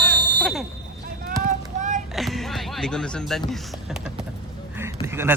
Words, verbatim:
Hindi ko nasundan yun. Hindi ko na